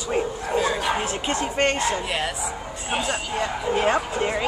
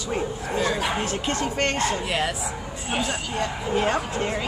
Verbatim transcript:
Sweet. He's a, he's a kissy face and yes. Comes up. Yeah, yep. There he